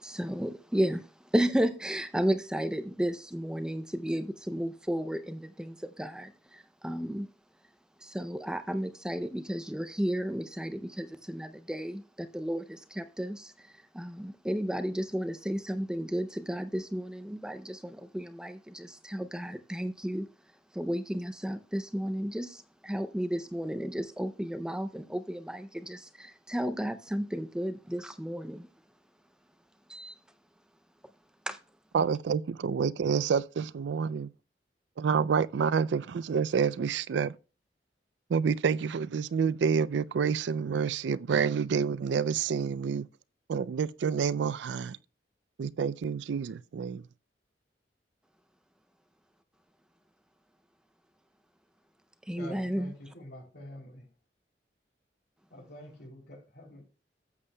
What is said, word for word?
So, yeah, I'm excited this morning to be able to move forward in the things of God. Um, so I, I'm excited because you're here. I'm excited because it's another day that the Lord has kept us. Uh, anybody just want to say something good to God this morning? Anybody just want to open your mic and just tell God, thank you for waking us up this morning? Just help me this morning and just open your mouth and open your mic and just tell God something good this morning. Father, thank you for waking us up this morning in our right minds and keeping us as we slept. Lord, we thank you for this new day of your grace and mercy, a brand new day we've never seen. We want to lift your name on high. We thank you in Jesus' name. Amen. God, I thank you for my family. I thank you, God, Heavenly